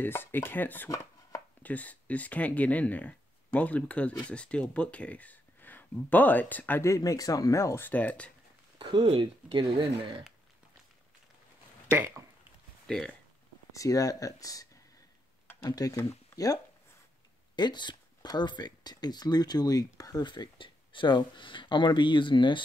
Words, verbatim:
it can't sw just it can't get in there, mostly because it's a steel bookcase. But I did make something else that could get it in there. Bam, there. See that? That's. I'm thinking. Yep, it's perfect. It's literally perfect. So I'm gonna be using this.